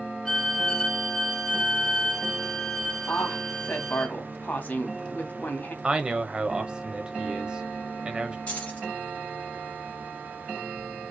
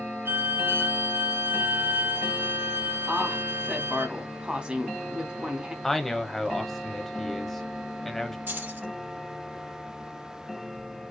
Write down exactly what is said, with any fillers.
Ah, said Bartle, pausing with one hand. I know how obstinate he is, and I